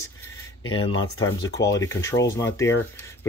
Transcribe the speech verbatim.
and lots of times the quality control is not there. But